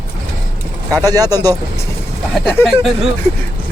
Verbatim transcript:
काटा जा तो काटा